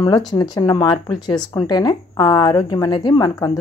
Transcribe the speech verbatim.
లో చిన్న చిన్న మార్పులు చేసుకుంటేనే ఆ ఆరోగ్యం అనేది మనకు